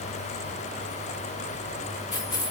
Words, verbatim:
(no speech)